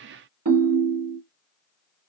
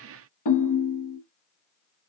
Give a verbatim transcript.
(no speech)